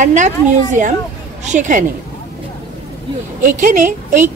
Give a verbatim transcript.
Sarnath museum, সেখানে এখানে এই